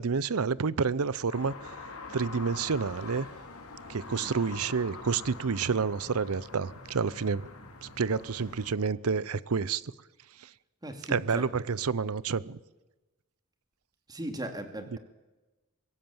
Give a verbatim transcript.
dimensionale poi prende la forma tridimensionale che costruisce e costituisce la nostra realtà. Cioè alla fine, spiegato semplicemente, è questo. Eh sì, È bello cioè, perché insomma no, cioè, sì, cioè, è, è-